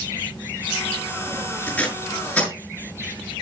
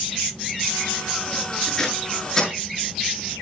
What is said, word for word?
(no speech)